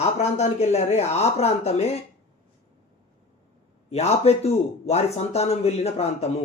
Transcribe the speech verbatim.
ఆ ప్రాంతానికి వెళ్ళారే, ఆ ప్రాంతమే యాపెతు వారి సంతానం వెళ్ళిన ప్రాంతము.